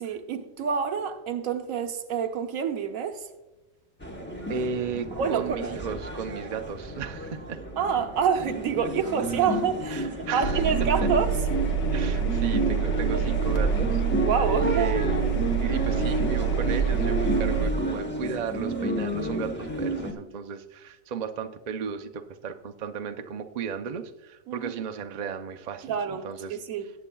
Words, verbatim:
Sí, y tú ahora, entonces, eh, ¿con quién vives? Eh, Bueno, con con... mis hijos, con mis gatos. Ah, ah, digo, hijos, ya. Ah, ¿tienes gatos? Sí, tengo, tengo cinco gatos. Wow. Eh, y pues sí, vivo con ellos. Yo me encargo de, como de cuidarlos, peinarlos. Son gatos persas, entonces son bastante peludos y toca estar constantemente como cuidándolos, porque si no se enredan muy fácil. Claro, sí, Entonces, sí.